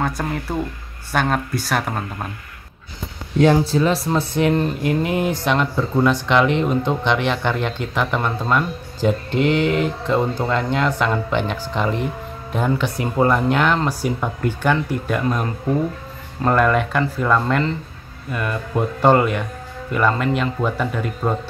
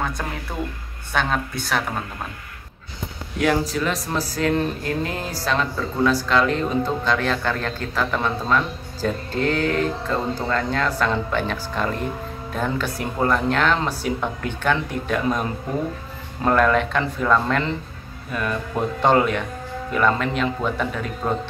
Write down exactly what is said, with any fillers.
macam itu sangat bisa teman-teman. Yang jelas mesin ini sangat berguna sekali untuk karya-karya kita teman-teman. Jadi keuntungannya sangat banyak sekali, dan kesimpulannya mesin pabrikan tidak mampu melelehkan filamen e, botol ya, filamen yang buatan dari botol